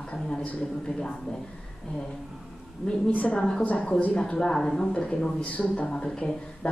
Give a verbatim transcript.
a camminare sulle proprie gambe. Eh, mi, mi sembra una cosa così naturale, non perché l'ho vissuta, ma perché da